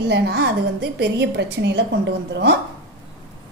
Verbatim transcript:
இல்லைன்னா அது வந்து பெரிய பிரச்சனையில் கொண்டு வந்துடும்.